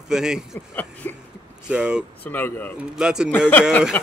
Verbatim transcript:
thing. So it's a no-go. That's a no-go.